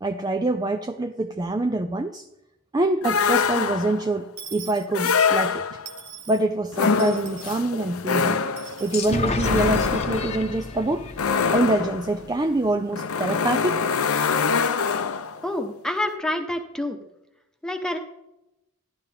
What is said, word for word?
I tried a white chocolate with lavender once, and at first I wasn't sure if I could like it. But it was surprisingly calming and pleasant. It even made me realize chocolate isn't just about indulgence, it can be almost therapeutic. Oh, I have tried that too. Like a